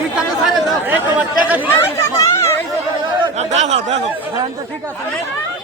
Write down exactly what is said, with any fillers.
দেখো দেখো ঠিক আছে।